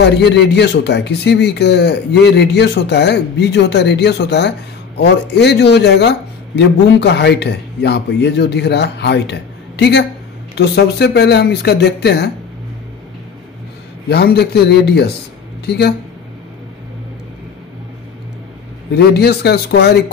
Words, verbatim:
और ये रेडियस होता है, किसी भी ये रेडियस होता है, बी जो होता है रेडियस होता है, और ए जो हो जाएगा ये बूम का हाइट है, यहाँ पर ये जो दिख रहा है हाइट है। ठीक है, तो सबसे पहले हम इसका देखते हैं, यहाँ हम देखते हैं रेडियस। ठीक है, रेडियस का स्क्वायर